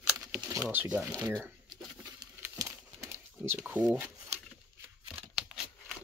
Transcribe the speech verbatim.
What else we got in here? These are cool.